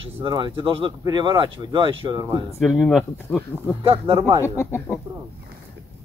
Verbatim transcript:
Нормально, тебе должно переворачивать, давай еще нормально. Терминатор. Как нормально?